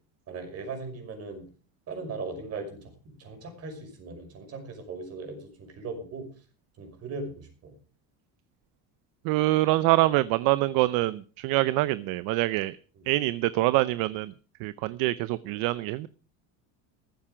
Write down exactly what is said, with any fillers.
만약에 애가 생기면은 다른 나라 어딘가에 좀 정, 정착할 수 있으면은 정착해서 거기서 애도 좀 길러보고 좀 그래 보고 싶어. 그런 사람을 만나는 거는 중요하긴 하겠네. 만약에 애인이 있는데 돌아다니면은 그 관계 계속 유지하는 게 힘,